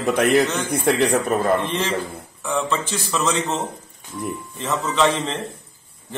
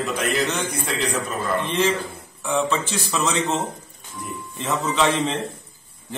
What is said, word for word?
बताइए किस तरीके से प्रोग्राम? ये पच्चीस फरवरी को जी यहाँ पुरकाजी में